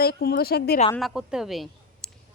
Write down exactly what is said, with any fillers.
এই কুমড়ো শাক দিয়ে রান্না করতে হবে।